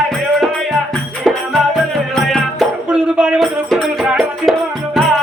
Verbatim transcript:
దేవుడవయ్యా శ్రీరామదాసు దేవుడవయ్యా ఇప్పుడు పాని